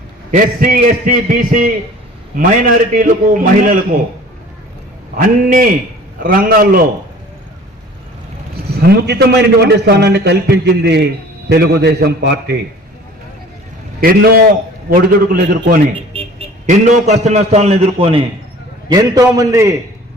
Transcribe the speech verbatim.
SC ST BC మైనారిటీలకు మహిళలకు అన్ని రంగాల్లో సముచితమైనటువంటి స్థానాన్ని కల్పించింది తెలుగుదేశం పార్టీ. ఎన్నో ఒడిదుడుకులు ఎదుర్కొని, ఎన్నో కష్ట నష్టాలను ఎదుర్కొని ఎంతోమంది